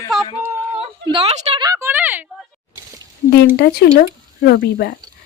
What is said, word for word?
দশ টাকা করে। দিনটা ছিল রবিবার।